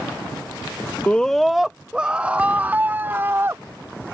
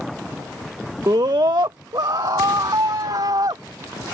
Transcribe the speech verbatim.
Oh!